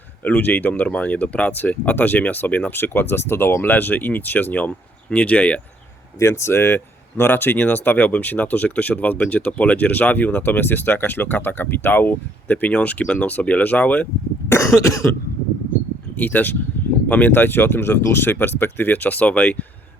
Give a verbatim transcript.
ludzie idą normalnie do pracy, a ta ziemia sobie na przykład za stodołą leży i nic się z nią nie dzieje. Więc no raczej nie nastawiałbym się na to, że ktoś od Was będzie to pole dzierżawił, natomiast jest to jakaś lokata kapitału, te pieniążki będą sobie leżały. I też pamiętajcie o tym, że w dłuższej perspektywie czasowej